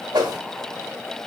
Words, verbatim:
(no speech)